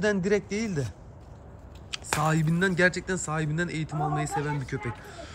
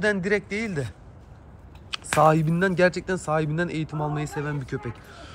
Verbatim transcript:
Direkt değil de sahibinden, gerçekten sahibinden eğitim almayı seven bir köpek.